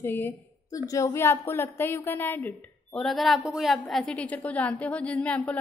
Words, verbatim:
चाहिए। तो जो भी आपको लगता है यू कैन ऐड इट। और अगर आपको कोई आप ऐसे टीचर को जानते हो जिनमें आपको